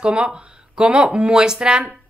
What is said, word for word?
cómo, cómo muestran